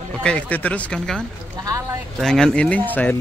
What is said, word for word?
Oke, ikuti terus kawan-kawan. Tayangan ini saya